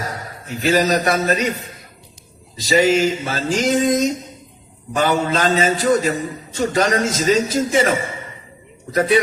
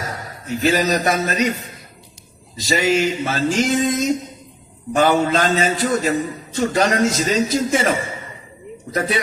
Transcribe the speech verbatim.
ivelany Antananarivo izay maniry mba ho lany ihany koa dia tsy ho dranon'izy ireny tsy ho tena ho